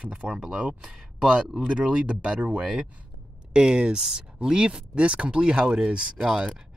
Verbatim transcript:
in the forum below. But literally the better way is leave this completely how it is. Uh,